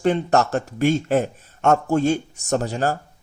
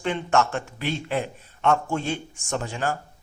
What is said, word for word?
spin ताकत भी है, आपको ये समझना